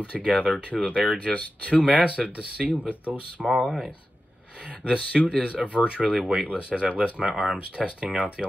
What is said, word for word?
together too. They're just too massive to see with those small eyes. The suit is virtually weightless as I lift my arms, testing out the